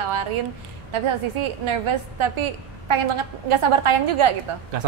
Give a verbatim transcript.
tawarin, tapi satu sisi nervous, tapi pengen banget, nggak sabar tayang juga gitu. Gak